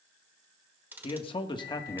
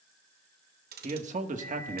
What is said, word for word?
He had sold his happiness